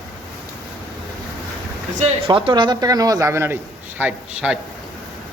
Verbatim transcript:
সত্তর হাজার টাকা নেওয়া যাবে না রে, ষাট ষাট